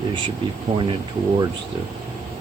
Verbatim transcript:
They should be pointed towards the